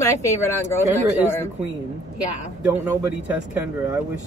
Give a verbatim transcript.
My favorite on Girls Kendra Next Door. Kendra is the queen. Yeah. Don't nobody test Kendra. I wish